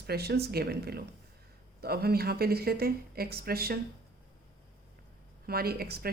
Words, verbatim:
Expressions given below. तो अब हम यहाँ पे लिख लेते हैं एक्सप्रेशन, हमारी एक्सप्रेशन